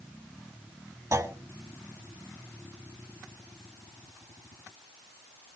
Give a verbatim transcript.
(no speech)